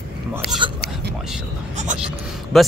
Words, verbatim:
माशाल्लाह माशाल्लाह माशाल्लाह। बस